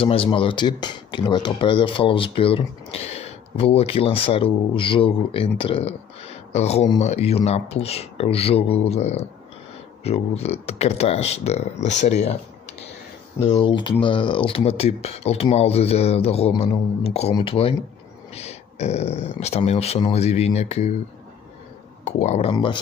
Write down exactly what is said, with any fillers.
Mais uma Mothertip, aqui no Betopédia. Fala-vos Pedro. Vou aqui lançar o jogo entre a Roma e o Nápoles. É o jogo, da, jogo de, de cartaz da, da Série A. A última, a última tip, a última áudio da, da Roma não, não correu muito bem, uh, mas também a pessoa não adivinha que, que o Abraham vai